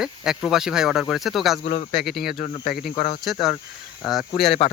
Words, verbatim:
এক প্রবাসী ভাই অর্ডার করেছে, তো গাছগুলো প্যাকেটিংয়ের জন্য প্যাকেটিং করা হচ্ছে, তার কুরিয়ারে পাঠানো